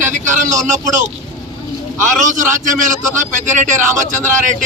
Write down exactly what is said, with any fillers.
అధికారంలో ఉన్నప్పుడు ఆ రోజు రాజ్యం ఏలుతున్న పెద్దిరెడ్డి రామచంద్రారెడ్డి